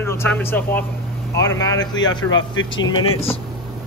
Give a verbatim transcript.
It'll time itself off automatically after about fifteen minutes.